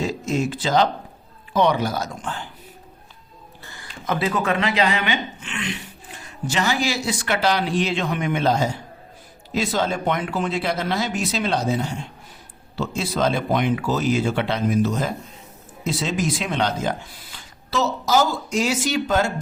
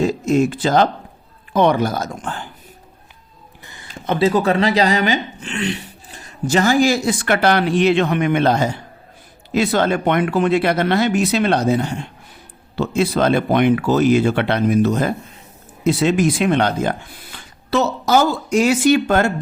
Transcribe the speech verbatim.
एक चाप और लगा दूंगा। अब देखो करना क्या है हमें, जहाँ ये इस कटान ये जो हमें मिला है इस वाले पॉइंट को मुझे क्या करना है, बी से मिला देना है। तो इस वाले पॉइंट को, ये जो कटान बिंदु है, इसे बी से मिला दिया। तो अब ए सी पर